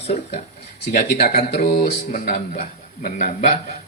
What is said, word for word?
surga. Sehingga kita akan terus menambah, menambah